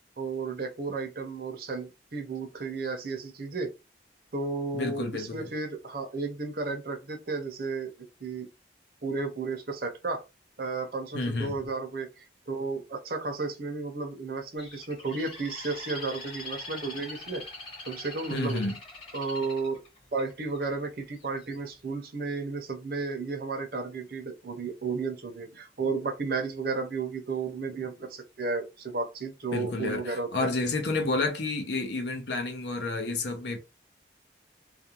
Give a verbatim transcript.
और decor item और selfie booth, ये ऐसी-ऐसी चीज़ें। तो बिल्कुल, इसमें बिल्कुल। फिर हाँ, एक दिन का रेंट रख देते हैं, जैसे कि पूरे पूरे उसका सेट का अ, पाँच सौ से हुँ, हुँ। दो हज़ार रुपए। तो अच्छा खासा इसमें भी मतलब इन्वेस्टमेंट इसमें थोड़ी है, तीस से अस्सी हज़ार रुपए की इन्वेस्टमेंट हो जाएगी इसमें, कम से कम हुँ, मतलब। हुँ। और पार्टी वगैरह में, किटी पार्टी में, स्कूल्स में, इनमें सब में ये हमारे टारगेटेड ऑडि ऑडियंस हो गए। और बाकी मैरिज वगैरह भी होगी तो उनमें भी हम कर सकते हैं उससे बातचीत, जो बिल्कुल फूड यार। वगैरह और उनका। जैसे तूने बोला कि ये इवेंट प्लानिंग और ये सब में